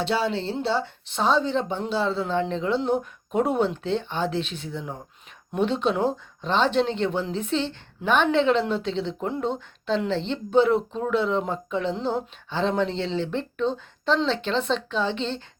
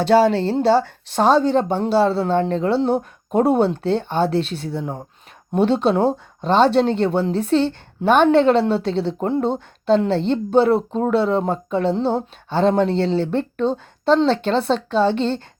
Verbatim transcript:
ಖಜಾನೆಯಿಂದ ಸಾವಿರ ಬಂಗಾರದ ನಾಣ್ಯಗಳನ್ನು ಕೊಡುವಂತೆ ಆದೇಶಿಸಿದನು. ಮುದುಕನು ರಾಜನಿಗೆ ವಂದಿಸಿ ನಾಣ್ಯಗಳನ್ನು ತೆಗೆದುಕೊಂಡು ತನ್ನ ಇಬ್ಬರು ಕುರುಡರ ಮಕ್ಕಳನ್ನು ಅರಮನೆಯಲ್ಲಿ ಬಿಟ್ಟು ತನ್ನ ಕೆಲಸಕ್ಕಾಗಿ